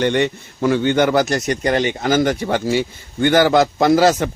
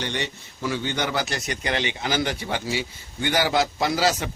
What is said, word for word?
म्हणून विदर्भातल्या शेतकऱ्याला एक आनंदाची बातमी. विदर्भात पंधरा सप्टेंबर